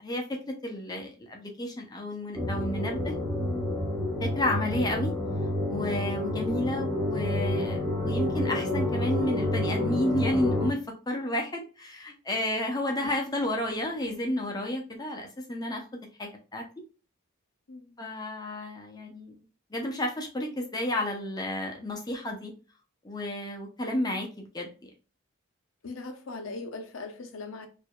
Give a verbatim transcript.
هي فكرة ال الapplication أو المن أو المنبه فكرة عملية أوي و وجميلة و ويمكن أحسن كمان من البني آدمين يعني إن هم يفكّروا الواحد آآ هو ده هيفضل ورايا، هيزن ورايا كده على أساس إن أنا آخُد الحاجة بتاعتي. ف يعني بجد مش عارفة أشكرِك إزاي على ال النصيحة دي و والكلام معاكِ بجد يعني. العفو على إيه، وألف، ألف سلامة ع